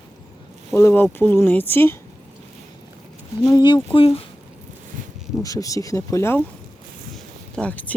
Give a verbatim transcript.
поливав полуниці гноївкою. Ну, ще всіх не поляв. Так, ці